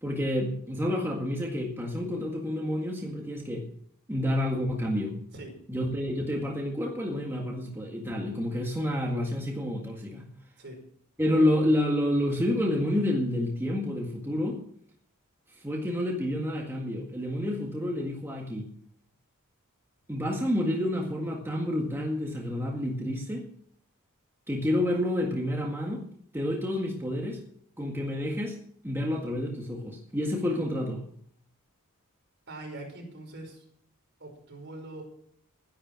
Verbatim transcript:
Porque estamos bajo la premisa que para hacer un contrato con un demonio siempre tienes que dar algo a cambio. Sí. Yo te, yo te doy parte de mi cuerpo, el demonio me da parte de su poder y tal. Como que es una relación así como tóxica. Sí. Pero lo, la, lo, lo que sucedió con el demonio del, del tiempo, del futuro, fue que no le pidió nada a cambio. El demonio del futuro le dijo a Aki, vas a morir de una forma tan brutal, desagradable y triste que quiero verlo de primera mano. Te doy todos mis poderes con que me dejes verlo a través de tus ojos. Y ese fue el contrato. Ah, y Aki entonces obtuvo lo